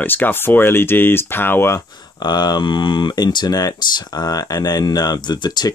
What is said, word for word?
It's got four L E Ds, power, um, internet, uh, and then uh, the, the tick